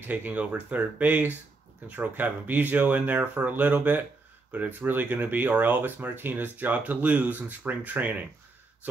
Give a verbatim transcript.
taking over third base. You can throw Kevin Biggio in there for a little bit, but it's really going to be Orelvis Martinez's job to lose in spring training.